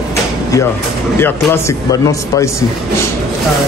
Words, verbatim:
Yeah, yeah, classic but not spicy.